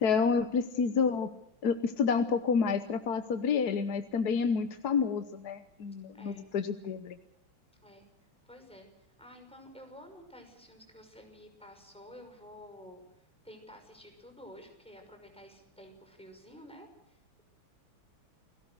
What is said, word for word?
Então, eu preciso estudar um pouco mais para falar sobre ele, mas também é muito famoso, né, no- nos É, estúdios Ghibli. é. Pois é. Ah, então eu vou anotar esses filmes que você me passou, eu vou tentar assistir tudo hoje, porque aproveitar esse tempo friozinho, né?